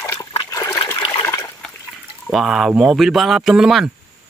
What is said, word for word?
Wow, mobil balap teman-teman.